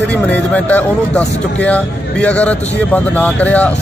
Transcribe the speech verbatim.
ਜਿਹੜੀ ਮੈਨੇਜਮੈਂਟ ਹੈ ਉਹਨੂੰ ਦੱਸ ਚੁੱਕੇ ਆ ਵੀ ਅਗਰ ਤੁਸੀਂ ਇਹ ਬੰਦ ਨਾ ਕਰਿਆ